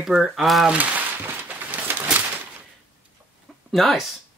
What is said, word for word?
Um, nice.